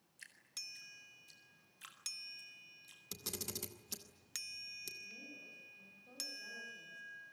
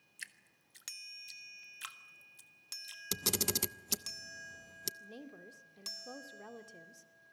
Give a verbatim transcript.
Neighbors and close relatives